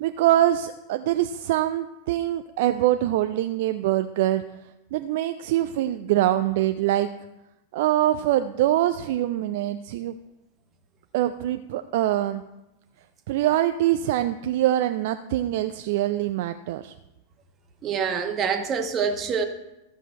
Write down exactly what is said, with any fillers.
because uh, there is something about holding a burger that makes you feel grounded, like uh, for those few minutes you uh, pre- uh, priorities and clear and nothing else really matter. Yeah, that's a such.